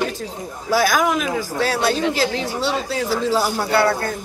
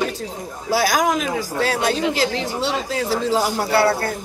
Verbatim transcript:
Like, I don't understand. Like, you can get these little things and be like, oh my God, I can't